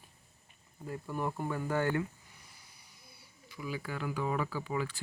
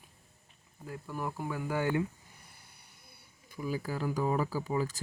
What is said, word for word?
അതിപ്പോൾ നോക്കുമ്പോൾ എന്തായാലും പുള്ളിക്കാരൻ തോടൊക്കെ പൊളിച്ച്